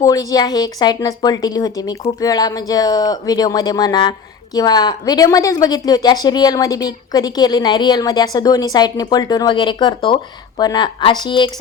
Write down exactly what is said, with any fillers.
पोळी जी आहे एक साईडनंच पलटली होती. मी खूप वेळा म्हणजे व्हिडिओमध्ये म्हणा किंवा व्हिडिओमध्येच बघितली होती, अशी रिअलमध्ये मी कधी केली नाही. रिअलमध्ये असं दोन्ही साईडने पलटून वगैरे करतो, पण अशी एक